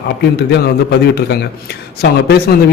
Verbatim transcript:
அப்படின்றதே அவங்க வந்து பதிவிட்டிருக்காங்க. ஸோ அவங்க பேசின அந்த